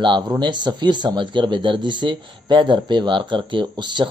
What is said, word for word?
लावरू ने सफीर समझकर बेदर्दी से पैदर पे वार करके उस शख्स